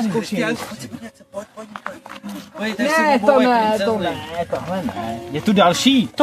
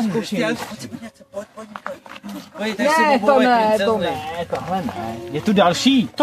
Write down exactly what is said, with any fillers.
Zkuštěn. Ne, to ne, to ne, tohle ne. Je tu další.